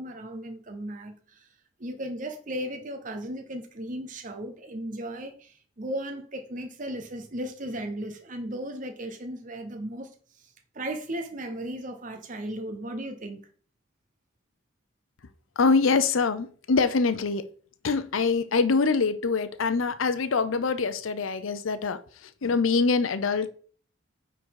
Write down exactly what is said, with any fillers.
around and come back. You can just play with your cousins, you can scream, shout, enjoy, go on picnics. The list is, list is endless. And those vacations were the most priceless memories of our childhood. What do you think? Oh yes, sir. Definitely. I I do relate to it, and uh, as we talked about yesterday, I guess that uh, you know being an adult